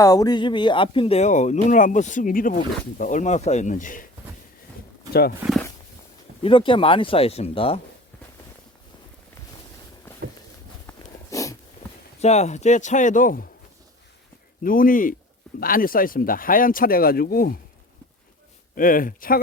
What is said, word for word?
자, 우리 집이 앞인데요. 눈을 한번 쓱 밀어보겠습니다. 얼마나 쌓였는지. 자, 이렇게 많이 쌓였습니다. 자, 제 차에도 눈이 많이 쌓였습니다. 하얀 차래 가지고, 예, 차가